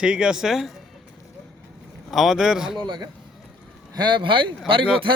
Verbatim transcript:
ঠিক আছে আমাদের ভালো লাগে। হ্যাঁ ভাই, বাড়ি কোথায়?